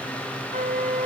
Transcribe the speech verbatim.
(no speech)